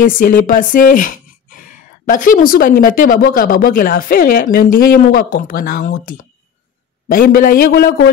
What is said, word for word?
Et c'est le passé. Bakri musu banimateur baboka baboka la affaire mais on dirait yemo ko comprendre ngoti. Ba yembela yegola ko